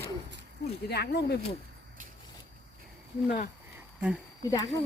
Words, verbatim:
หุ่นจีดักลงไปผุดนี่มาจีดักลง